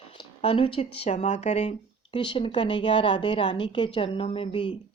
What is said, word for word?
अनुचित क्षमा करें। कृष्ण कन्हैया राधे रानी के चरणों में भी